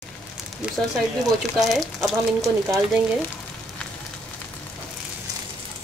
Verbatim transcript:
दूसरा साइड भी हो चुका है। अब हम इनको निकाल देंगे।